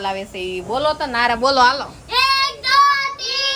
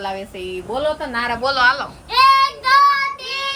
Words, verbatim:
લાવે છે બોલો તો નારે બોલો હાલો.